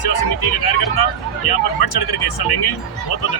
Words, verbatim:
सेवा समिति के कार्यकर्ता यहाँ पर बढ़ चढ़ कर हिस्सा लेंगे। बहुत बहुत